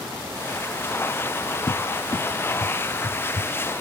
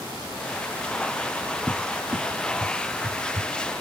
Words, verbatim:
(no speech)